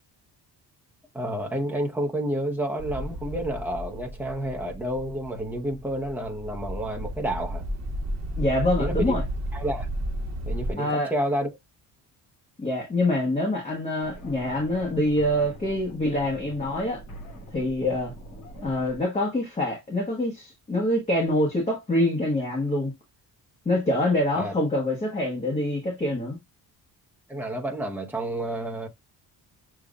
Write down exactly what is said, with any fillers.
Ờ, anh anh không có nhớ rõ lắm, không biết là ở Nha Trang hay ở đâu, nhưng mà hình như Vinpearl nó là nằm ở ngoài một cái đảo hả? Dạ vâng Ý ạ, là phải đúng đi rồi. cáp treo ra, hình như phải đi cáp À, treo ra đúng. dạ, nhưng mà nếu mà anh, ơ nhà anh á đi, ơ, cái villa mà em nói á, thì, ờ, ờ, nó có cái phà nó có cái nó có cái cano siêu tốc riêng cho nhà anh luôn, nó chở anh ra đó À, không cần phải xếp hàng để đi cáp treo nữa. tức là nó vẫn nằm ở trong ờ,